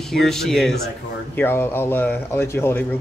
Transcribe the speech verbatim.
Here she is. Here, I'll I'll uh, I'll let you hold it real